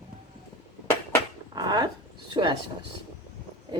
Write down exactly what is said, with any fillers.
R soya sauce.